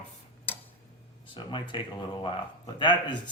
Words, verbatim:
So it might take a little while, but that is